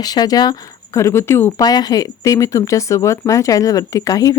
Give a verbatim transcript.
अशा ज्या घरगुती उपाय आहे ते मी तुमच्यासोबत माझ्या चॅनलवरती काही